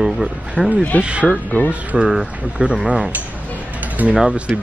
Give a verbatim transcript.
But apparently this shirt goes for a good amount. I mean, obviously